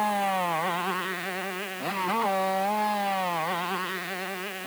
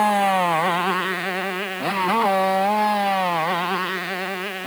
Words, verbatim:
(no speech)